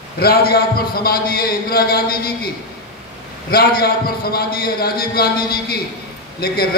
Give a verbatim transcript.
राजघाट पर समाधि है इंदिरा गांधी जी की, राजघाट पर समाधि है राजीव गांधी जी की, लेकिन